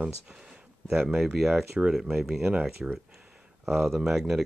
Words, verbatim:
That may be accurate, it may be inaccurate. Uh, the magnetic